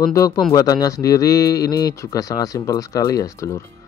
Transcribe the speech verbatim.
Untuk pembuatannya sendiri ini juga sangat simpel sekali ya sedulur.